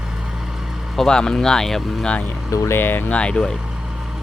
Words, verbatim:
เพราะว่ามันง่ายครับมันง่ายดูแลง่ายด้วย